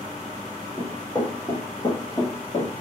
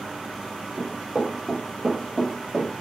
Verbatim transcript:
(no speech)